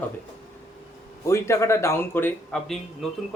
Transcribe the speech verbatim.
হবে। ওই টাকাটা ডাউন করে আপনি নতুন